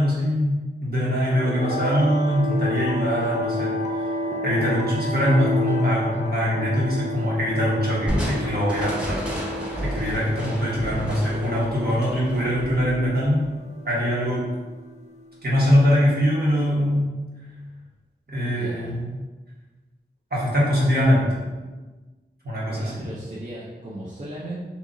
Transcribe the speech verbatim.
Sí, de nada, y lo que pasaba, intentaría ayudar, no sé, evitar un choque. Si fuera más como un mago, un magneto, quizás como evitar un choque, si es que lo hubiera pasado. Si es que viera que está a punto de chocar, no sé, un auto con otro y pudiera controlar el metal, haría algo que no se notara que fui yo, pero eh, afectar positivamente, una cosa Ya, así. pero sería como solamente